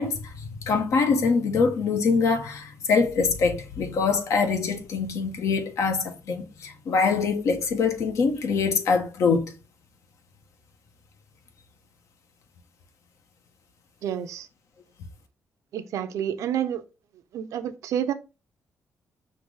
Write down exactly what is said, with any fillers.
comparison without losing a self-respect, because a rigid thinking creates a suffering while the flexible thinking creates a growth. Yes, exactly. And I, w- I would say that